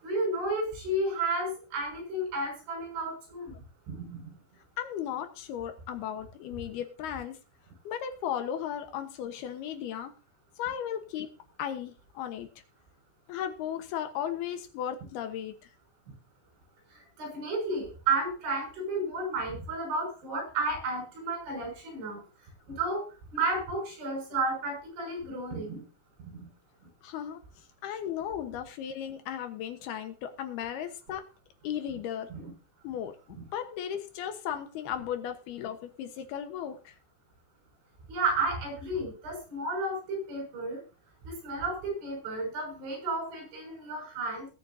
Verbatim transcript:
Do you know if she has anything else coming out soon? I'm not sure about immediate plans, but I follow her on social media, so I will keep eye on it. Her books are always worth the wait. Definitely. I'm trying to be more mindful about what I add to my collection now, though my bookshelves are practically groaning. I know the feeling. I have been trying to embrace the e-reader more, but there is just something about the feel of a physical book. Yeah, I agree. The smell of the paper, the smell of the paper, the weight of it in your hand